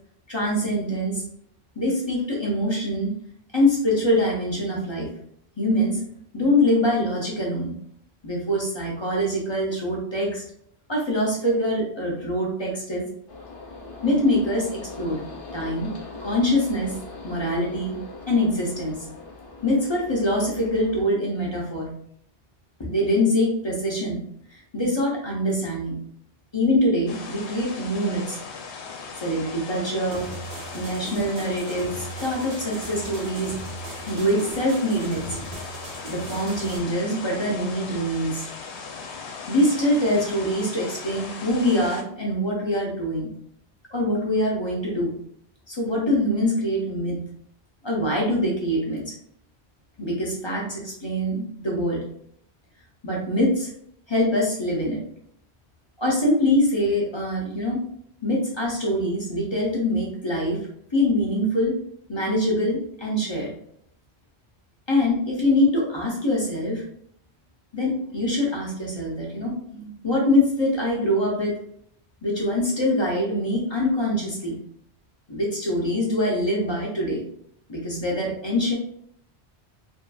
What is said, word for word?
transcendence, they speak to emotion and spiritual dimension of life. Humans don't live by logic alone. Before psychological wrote text or philosophical uh, wrote texts, mythmakers explored time, consciousness, morality, and existence. Myths were philosophical told in metaphor. They didn't seek precision, they sought understanding. Even today, we create new myths, celebrity culture, national narratives, startup success stories, doing self made myths. The form changes, but the need remains. We still tell stories to explain who we are and what we are doing or what we are going to do. So, what do humans create myth or why do they create myths? Because facts explain the world, but myths help us live in it. Or simply say, uh, you know, myths are stories we tell to make life feel meaningful, manageable, and shared. And if you need to ask yourself, then you should ask yourself that, you know, what myths did I grow up with? Which ones still guide me unconsciously? Which stories do I live by today? Because whether ancient